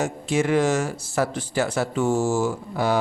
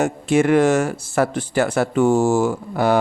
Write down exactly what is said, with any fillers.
kira satu setiap satu uh,